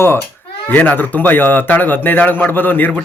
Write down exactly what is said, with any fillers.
ಏನಾದರೂ ತುಂಬ ಹತ್ತಾಳಗೆ ಹದಿನೈದು ಆಳಗೆ ಮಾಡ್ಬೋದು ನೀರು ಬಿಟ್ಟು